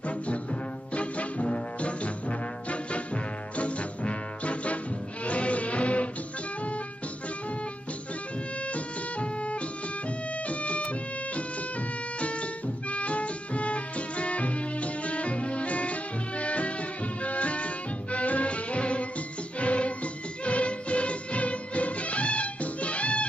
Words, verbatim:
(no speech)